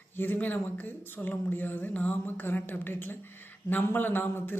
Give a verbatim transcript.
எதுவுமே நமக்கு சொல்ல முடியாது. நாம் கரண்ட் அப்டேட்டில் நம்மளை நாம் திரு